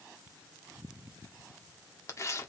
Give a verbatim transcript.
(no speech)